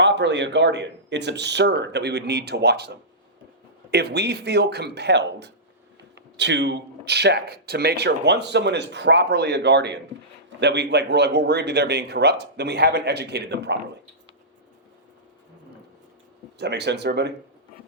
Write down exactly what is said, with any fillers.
properly a guardian, it's absurd that we would need to watch them. If we feel compelled to check, to make sure once someone is properly a guardian, that we like we're like we're worried that they're being corrupt, then we haven't educated them properly. Does that make sense to everybody?